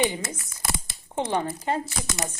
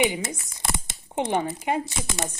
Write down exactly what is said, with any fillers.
biberimiz kullanırken çıkmasın.